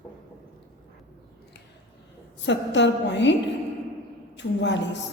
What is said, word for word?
સત્તર પોઈન્ટ ચુમ્માલીસ.